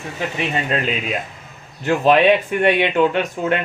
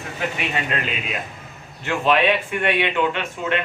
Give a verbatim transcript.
पे three hundred ले लिया। जो वाई एक्सिस है ये टोटल स्टूडेंट